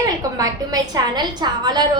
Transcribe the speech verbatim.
Welcome back to my channel. చాలా